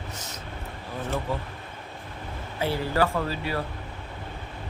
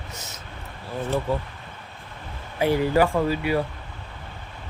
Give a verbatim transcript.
લોકો આવી રહ્યો આખો વિડીયો